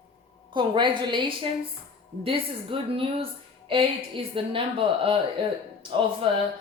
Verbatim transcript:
Congratulations, this is good news. Eight is the number uh, uh, of uh,